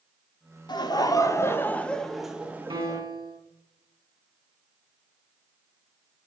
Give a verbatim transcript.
(no speech)